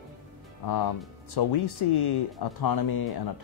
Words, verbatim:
Um, so we see autonomy and autonomy